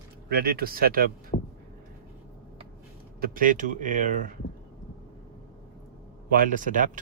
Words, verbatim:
ready to set up the Play to Air wireless adapter.